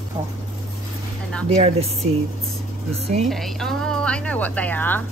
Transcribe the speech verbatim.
Oh, enough. They are the seeds. You see? Okay. Oh, I know what they are.